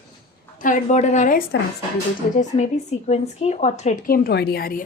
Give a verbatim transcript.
Third border आ रहा है इस तरह से, which is may be sequence की और थ्रेड की एम्ब्रॉयडरी आ रही है।